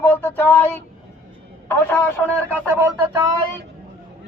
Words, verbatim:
বলতে চাই, প্রশাসনের কাছে বলতে চাই,